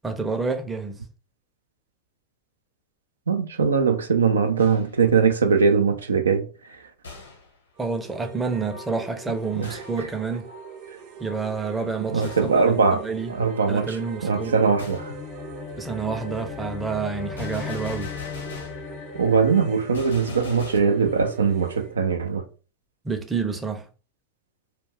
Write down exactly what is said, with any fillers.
هتبقى رايح جاهز. آه، ان شاء الله لو كسبنا النهارده كده كده نكسب الريال الماتش اللي جاي. اه ان شاء اتمنى بصراحة اكسبهم وسكور كمان، يبقى رابع ماتش اكسبه وهتبقى على اربع التوالي، اربع ثلاثة ماتش منهم في سكور سنه واحده. في سنة واحدة، فده يعني حاجة حلوة أوي. وبعدين برشلونه بالنسبه لماتش الريال بيبقى اسهل من الماتشات التانيه كمان. بكتير بصراحة.